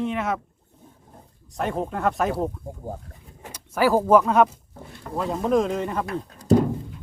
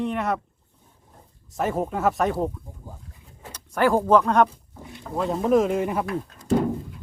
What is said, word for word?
นี่นะครับไซส์หกนะครับไซส์หกไซส์หกบวกนะครับตัวอย่างเบลอเลยนะครับนี่